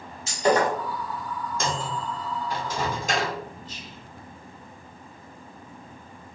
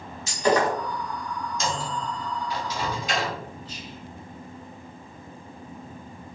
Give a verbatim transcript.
G.